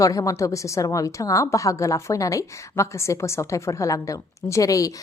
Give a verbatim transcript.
lord Hemant Biswa Sharma बिथाङा बाहागो लाफैनानै माखासे फोसावथायफोर होलांदों जेरै